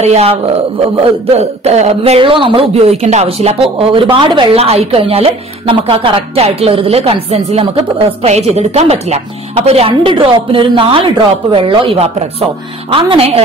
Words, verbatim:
പറയാ വെള്ളവും നമ്മൾ ഉപയോഗിക്കേണ്ട ആവശ്യമില്ല. അപ്പൊ ഒരുപാട് വെള്ളം ആയി കഴിഞ്ഞാൽ നമുക്ക് ആ കറക്റ്റ് ആയിട്ടുള്ള ഒരു ഇതിൽ കൺസിസ്റ്റൻസിയിൽ നമുക്ക് സ്പ്രേ ചെയ്തെടുക്കാൻ പറ്റില്ല. അപ്പൊ രണ്ട് ഡ്രോപ്പിന് ഒരു നാല് ഡ്രോപ്പ് വെള്ളമോ ഇവാപ്പറേറ്റ്സോ അങ്ങനെ